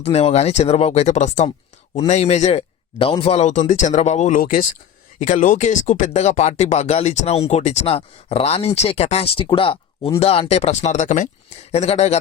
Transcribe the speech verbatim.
అవుతుందేమో కానీ చంద్రబాబుకి అయితే ప్రస్తుతం ఉన్న ఇమేజే డౌన్ఫాల్ అవుతుంది. చంద్రబాబు లోకేష్ ఇక లోకేష్కు పెద్దగా పార్టీ బగ్గాలు ఇచ్చినా ఇంకోటి ఇచ్చినా రాణించే కెపాసిటీ కూడా ఉందా అంటే ప్రశ్నార్థకమే. ఎందుకంటే